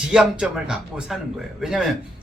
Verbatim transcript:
지향점을 갖고 사는 거예요. 왜냐하면